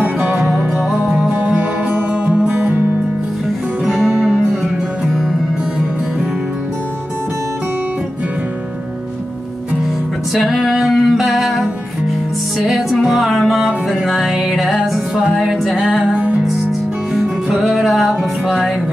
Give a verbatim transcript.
Return back, sit warm up the night as the fire danced and put up a fight.